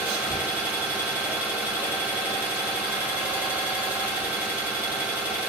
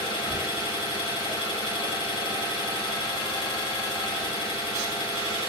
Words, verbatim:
(no speech)